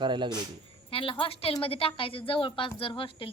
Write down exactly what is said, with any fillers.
करायला लागले ते. ह्यांना हॉस्टेलमध्ये टाकायचं, जवळपास जर हॉस्टेल